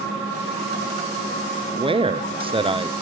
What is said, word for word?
"Where?" said I.